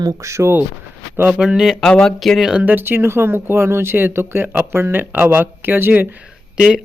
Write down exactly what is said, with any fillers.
મૂકશો તો આપણને આ વાક્યની અંદર ચિહ્ન મૂકવાનું છે, તો કે આપણને આ વાક્ય છે તે